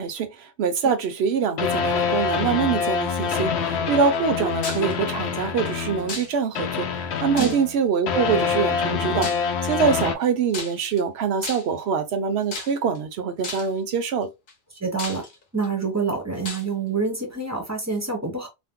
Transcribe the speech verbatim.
培训，每次啊只学一两个简单的功能，慢慢的建立信心。遇到故障呢，可以和厂家或者是农技站合作，安排定期的维护或者是远程指导。先在小快递里面试用，看到效果后啊，再慢慢的推广呢，就会更加容易接受了。学到了。那如果老人呀用无人机喷药发现效果不好，